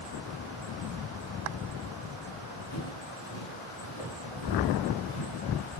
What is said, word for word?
(no speech)